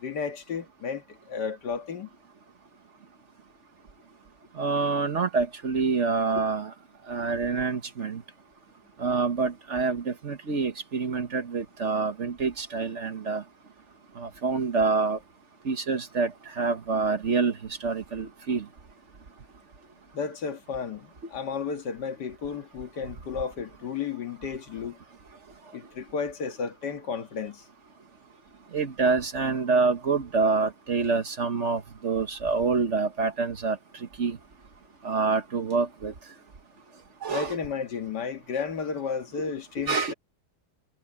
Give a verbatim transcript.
Renached meant uh, clothing. Uh, not actually uh, uh, renouncement, uh, but I have definitely experimented with uh, vintage style and uh, uh, found uh, pieces that have a real historical feel. That's a fun. I'm always admire people who can pull off a truly vintage look. It requires a certain confidence. It does, and uh, good uh, tailor. Some of those old uh, patterns are tricky uh, to work with. I can imagine. My grandmother was uh, stainless